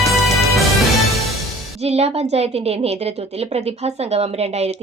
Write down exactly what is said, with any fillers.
ജില്ലാ പഞ്ചായത്തിന്റെ നേതൃത്വത്തിൽ പ്രതിഭാ സംഗമം രണ്ടായിരത്തി